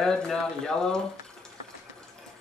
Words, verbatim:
Red, now to yellow.